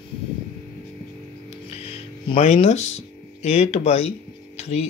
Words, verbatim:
minus eight by three